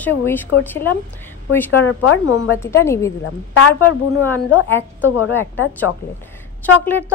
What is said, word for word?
সে wish করছিলাম, wish করার পর মোমবাতিটা নিভিয়ে দিলাম। তারপর বুনু আনলো এত বড় একটা চকলেট। চকলেট